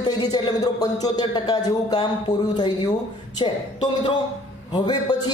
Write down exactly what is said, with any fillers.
થઈ ગઈ છે એટલે મિત્રો પંચોતેર ટકા જેવું કામ પૂરું થઈ ગયું છે. તો મિત્રો હવે પછી